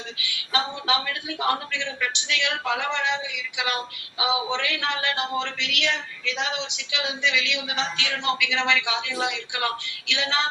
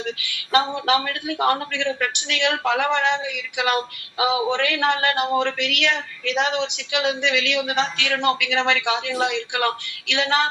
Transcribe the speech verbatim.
நம்ம நம்ம இடத்துல காணப்படுகிற பிரச்சனைகள் பலவராக இருக்கலாம். ஆஹ் ஒரே நாள்ல நம்ம ஒரு பெரிய ஏதாவது ஒரு சிக்கல் இருந்து வெளியே வந்துதான் தீரணும் அப்படிங்கிற மாதிரி காரியங்களா இருக்கலாம். இல்லைன்னா